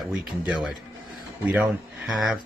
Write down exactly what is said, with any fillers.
we can do it. We don't have